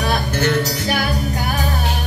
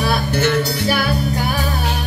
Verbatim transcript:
(no speech)